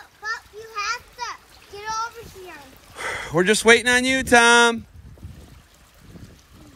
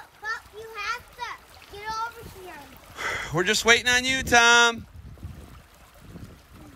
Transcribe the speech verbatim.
Pop, you have to get over here. We're just waiting on you, Tom.